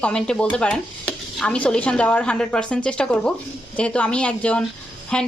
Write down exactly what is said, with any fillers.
কমেন্টে বলতে পারেন। আমি সলিউশন দেওয়ার হান্ড্রেড পার্সেন্ট চেষ্টা করব, যেহেতু আমি একজন হ্যান্ড